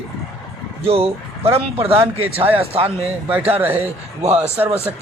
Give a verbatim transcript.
जो परम प्रधान के छाया स्थान में बैठा रहे वह सर्वशक्ति